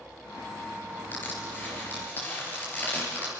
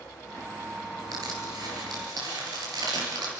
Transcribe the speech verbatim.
(no speech)